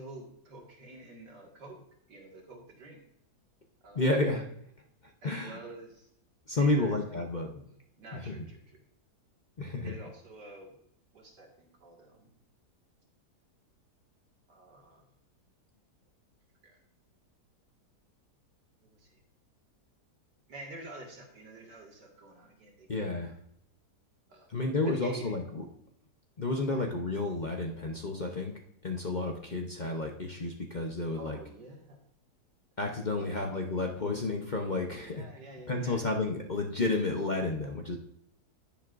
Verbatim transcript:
whole cocaine and uh, Coke, you know, the Coke, the drink, Yeah, um, yeah. as well as Some people there's like that, but nah, true, true, true. There's also uh, what's that thing called? Um, uh, I forgot. What was it? Man, there's other stuff. You know, there's other stuff going on. I can't think of it. yeah. I Um, mean, there but was yeah, also like r- there wasn't there like real lead in pencils, I think, and so a lot of kids had like issues because they would oh like yeah, accidentally have like lead poisoning from like yeah, yeah, yeah, yeah. pencils having legitimate lead in them, which is